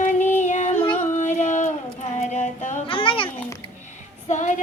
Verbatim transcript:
ଆମର ଭାରତ